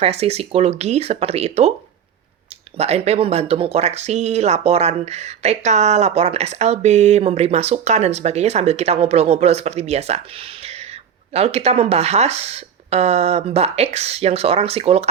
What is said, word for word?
profesi psikologi seperti itu, Mbak N P membantu mengkoreksi laporan T K, laporan S L B, memberi masukan dan sebagainya sambil kita ngobrol-ngobrol seperti biasa. Lalu kita membahas uh, Mbak X yang seorang psikolog